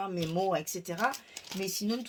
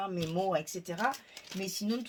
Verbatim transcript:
mes mots, et cetera. Mais sinon,